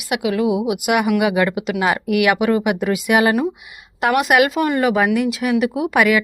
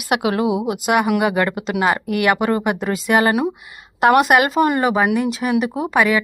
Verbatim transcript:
సందర్శకులు ఉత్సాహంగా గడుపుతున్నారు. ఈ అపరూప దృశ్యాలను తమ సెల్ ఫోన్లో బంధించేందుకు పర్యాటకులు